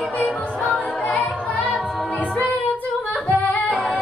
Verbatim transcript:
People